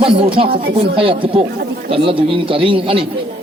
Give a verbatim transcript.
มันโหชาขบุญให้ขบุกันละดูยินกระดิ่งอันนี้